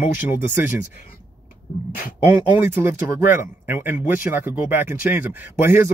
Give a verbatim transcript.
emotional decisions, only to live to regret them and, and wishing I could go back and change them. But here's the